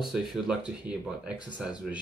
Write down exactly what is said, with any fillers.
Also, if you'd like to hear about exercise regime